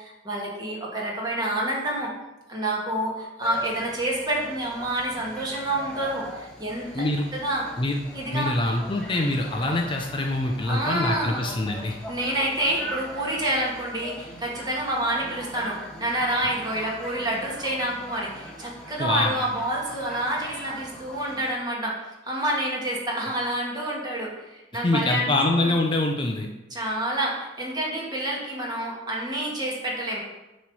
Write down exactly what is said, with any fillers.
వాళ్ళకి ఒక రకమైన ఆనందము. నాకు ఆహ్, ఏదైనా చేసి పెడుతుంది అమ్మ అని సంతోషంగా ఉంటారు. ఎంత మీరు చక్కగా మీరు ఇదిగా మీరిలా అంటుంటే మీరు అలానే చేస్తారేమో మీ పిల్లలతో అని ఆ! నాకనిపిస్తుందండి. నేనైతే ఇప్పుడు పూరి చేయాలనుకోండి, ఖచ్చితంగా మా వాడిని పిలుస్తాను. నాన్న రా ఇదిగో ఇలా పూరి లడ్డూస్ చెయ్యి నాకు అని. చక్కగా వాడు వావ్! ఆ బాల్స్ అలా చేసి నాకు ఇస్తూ ఉంటాడనమాట. అమ్మ నేను చేస్తా అలా అంటూ ఉంటాడు. నాకు భలే మీకెంతో ఆనందంగా అనిపిస్తుంది. ఉండే ఉంటుంది. చాలా. ఎందుకంటే పిల్లలకి మనం అన్నీ చేసి పెట్టలేము.